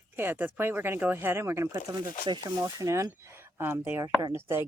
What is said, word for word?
Okay, at this point, we're going to go ahead and we're going to put some of the fish emulsion in. Um, they are starting to sag